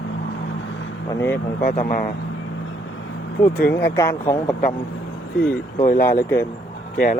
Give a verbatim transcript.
วันนี้ผมก็จะมาพูดถึงอาการของบักดำที่โดยลาเหลือเกินแก่